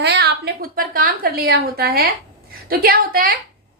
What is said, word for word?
है, आपने खुद पर काम कर लिया होता है, तो क्या होता है